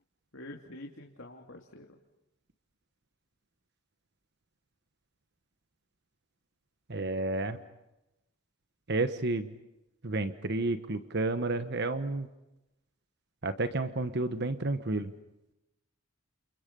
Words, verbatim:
Perfeito, então, parceiro. É, esse ventrículo, câmara, é um, até que é um conteúdo bem tranquilo.